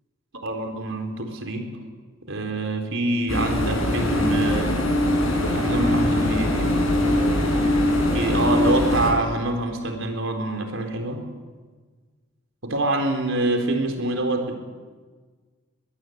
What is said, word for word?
طبعا برضه من توب ثلاثة. آه في عندك فيلم في اه اللي هو بتاع همام في امستردام، ده برضه من الافلام الحلوه. وطبعا آه، فيلم اسمه ايه دوت